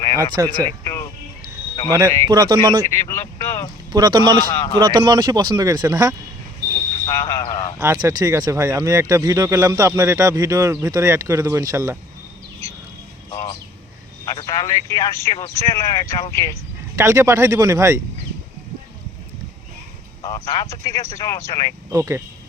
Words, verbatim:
আচ্ছা আচ্ছা, মানে পুরাতন মানুষ পুরাতন মানুষ পুরাতন মানুষই পছন্দ করেছেন। হ্যাঁ আচ্ছা ঠিক আছে ভাই, আমি একটা ভিডিও করলাম তো আপনার, এটা ভিডিওর ভিতরে অ্যাড করে দেবো ইনশাল্লাহ। আচ্ছা তাহলে কি আজকে হচ্ছে না কালকে? কালকে পাঠাই দিব নি ভাই। আচ্ছা ঠিক আছে, সমস্যা নাই। ওকে।